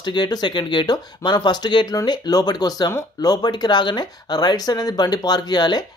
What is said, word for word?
First gate second gate. మనం first gate నుండి లోపలికి వస్తాము. లోపలికి రాగానే రైట్ సైడ్ అనేది బండి పార్క్ చేయాలి.